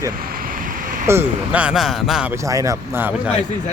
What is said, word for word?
เออหน้าหน้าหน้าไปใช้นะครับหน้าไปใช้